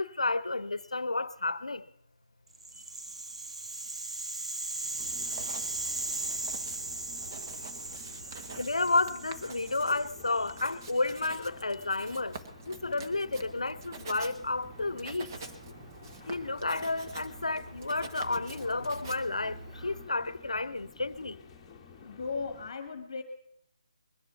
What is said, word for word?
Try to understand what's happening. There was this video I saw an old man with Alzheimer's who suddenly recognized his wife after weeks. He looked at her and said, "You are the only love of my life." She started crying instantly. Bro, I would break